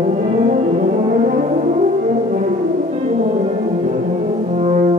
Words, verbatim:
(no speech)